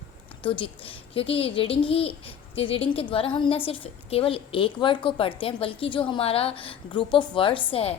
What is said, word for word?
तो जित क्योंकि रीडिंग ही रीडिंग के द्वारा हम न सिर्फ केवल एक वर्ड को पढ़ते हैं, बल्कि जो हमारा ग्रुप ऑफ वर्ड्स है